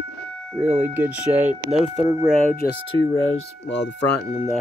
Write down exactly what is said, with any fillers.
Really good shape. No third row, just two rows. Well, the front and then the